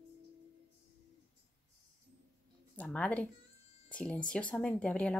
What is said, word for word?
La madre silenciosamente abría la